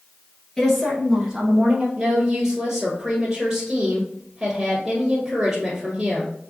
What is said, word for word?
It is certain that, on the morning of no useless or premature scheme had had any encouragement from him.